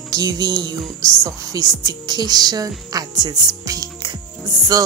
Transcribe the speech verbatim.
giving you sophistication at its peak. So